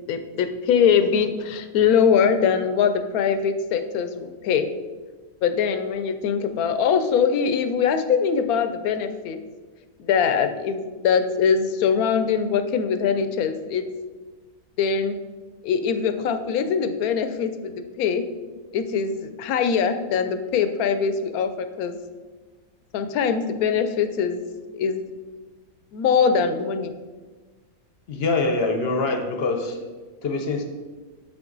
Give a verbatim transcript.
the, the pay a bit lower than what the private sectors will pay. But then when you think about also, if we actually think about the benefits that if that is surrounding working with N H S, it's then if you're calculating the benefits with the pay, it is higher than the pay privates we offer, because sometimes the benefit is is more than money. Yeah, yeah, yeah, you're right. Because to be since